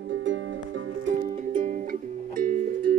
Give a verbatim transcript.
(no speech)